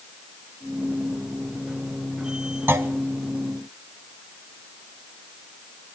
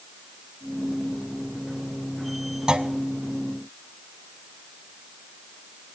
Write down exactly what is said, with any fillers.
(no speech)